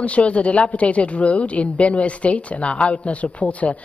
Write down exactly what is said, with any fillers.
Shows a dilapidated road in Benue State, and our eyewitness reporter